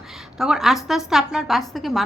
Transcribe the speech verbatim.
তখন আস্তে আস্তে আপনার পাশ থেকে